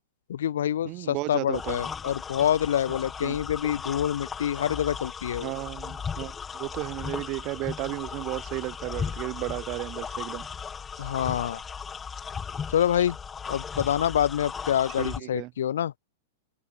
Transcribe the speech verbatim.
क्योंकि भाई वो हम्म, बहुत सस्ता ज्यादा होता पड़ता है है। और बहुत रिलायबल है, कहीं पे भी धूल मिट्टी हर जगह चलती है वो। हाँ हाँ, वो तो है, मैंने भी देखा है, बैठा भी उसमें बहुत सही लगता है बैठ के, बड़ा कार है अंदर से एकदम। हाँ। चलो भाई, अब बताना बाद में अब क्या गाड़ी ठीक है। डिसाइड की हो ना।